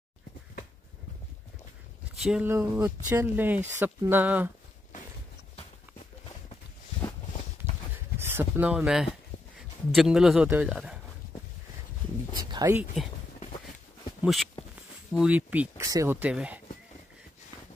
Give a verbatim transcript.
चलो चले सपना सपना और मैं जंगलों से होते हुए जा रहा हूँ, नीचे खाई मुश्क पूरी पीक से होते हुए